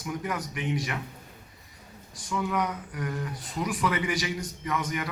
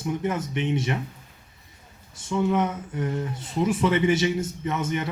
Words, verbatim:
Biraz değineceğim. Sonra e, soru sorabileceğiniz bazı yerler